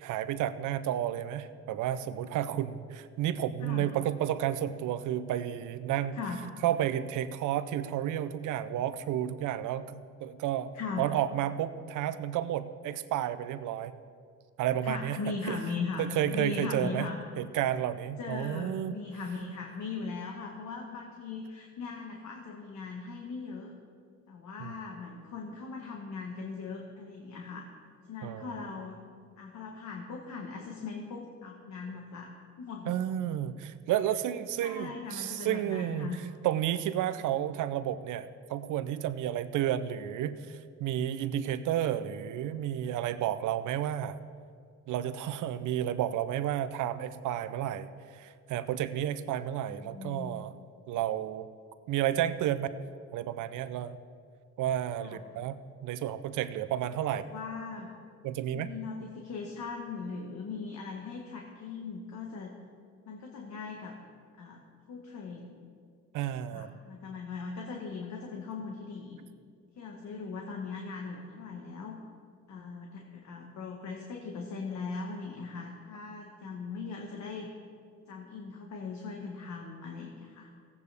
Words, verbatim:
หายไปจากหน้าจอเลยไหมแบบว่าสมมุติว่าคุณนี่ผมในประประสบการณ์ส่วนตัวคือไปนั่งค่ะเข้าไปเทคคอร์สทิวทอเรียลทุกอย่าง walk through ทุกอย่างแล้วก็ตอนออกค่ะมาปุ๊บทัสมันก็หมด expire ไปเรียบร้อยอะไรประมาณค่ะเนี้ย มีค่ะมี เคค่ะยเคยเคยมีเคยเจอไหมค่ะมีค่ะเหตุการณ์เหล่านี้เจออ๋อมีค่ะมีค่ะมีอยู่แล้วค่ะเพราะว่าบางทีงานนะเขาอาจจะมีงานให้ไม่เยอะแต่ว่าอืมเหมือนคนเข้ามาทำงานกันเยอะอะไรอย่างเงี้ยค่ะฉะนั้อ๋อนพอเราอ่าพอเราผ่านปุ๊บผ่าน assessment ปุ๊บอ่ะงานหมดละหมดเออแล้วแล้วซึ่งซึ่ใช่งค่ะมันจะเป็นซึ่งแบบนั้นค่ะตรงนี้คิดว่าเขาทางระบบเนี่ยเขาควรที่จะมีอะไรเตือนหรือมีอินดิเคเตอร์หรือมีอะไรบอกเราไหมว่าเราจะต้องมีอะไรบอกเราไหมว่า time expire เมื่อไหร่อ่าโปรเจกต์นี้ expire เมื่อไหร่แล้วก็อืมเรามีอะไรแจ้งเตือนไหมอะไรประมาณเนี้ยแล้วว่าเหลือค่ะในส่วนของโปรเจกต์เหลือประมาณเท่าไหร่ถ้าเกิดว่าควรจะมีไหมมี notification หรือมีอะไรให้ tracking ก็จะมันก็จะง่ายกับเอ่อผู้เทรด อ่ค่ะา มันก็มันมันมันก็จะดีมันก็จะเป็นข้อมูลที่ดีที่เราจะได้รู้ว่าตอนนี้งานเหลือเท่าไหร่แล้วเอ่อเอ่อ progress ไปกี่เปอร์เซ็นต์แล้วอะไรอย่างเงี้ยค่ะถ้ายังไม่เยอะเราจะได้ jump in เข้าไปช่วยกันทำอะไรอย่างเงี้ยค่ะ